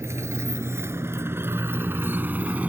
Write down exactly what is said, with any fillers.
(no speech)